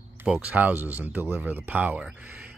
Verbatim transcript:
folks' houses and deliver the power.